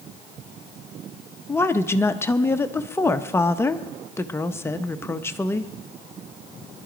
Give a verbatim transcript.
"Why did you not tell me of it before, father?" the girl said reproachfully.